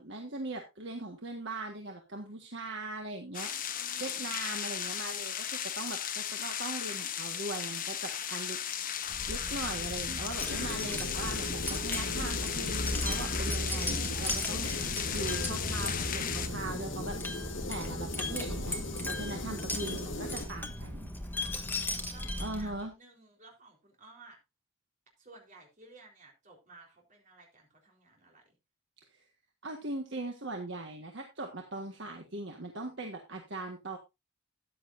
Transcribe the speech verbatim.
มันจะมีแบบเรียนของเพื่อนบ้านด้วยไงแบบกัมพูชาอะไรอย่างเงี้ยเวียดนามอะไรอย่างเงี้ยมาเลยก็คือจะต้องแบบจะต้องต้องเรียนของเขาด้วยมันก็แบบการลึกลึกหน่อยอะไรอย่างเงี้ยว่าแบบมาเลยแบบว่าแบบวัฒนธรรมเขาแบบเป็นยังไงเราก็ต้องดูคร่าวๆคร่าวๆแล้วเขาแบบแต่ละแบบประเทศวัฒนธรรมประเพณีมันก็จะต่างกันอ๋อฮะหนึ่งแล้วของคุณอ้อส่วนใหญ่ที่เรียนเนี่ยจบมาเขาเป็นอะไรกันเขาทำงานอะไรเอาจริงๆส่วนใหญ่นะถ้าจบมาตรงสายจริงอ่ะมันต้องเป็นแบบอาจารย์ตอก